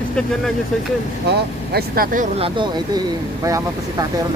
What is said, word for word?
Ganyan lang yung size. Oh, ay si Tatay Rolando. Ito yung bayama po si Tatay Rolando.